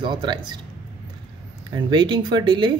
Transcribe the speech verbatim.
authorized. And waiting for delay,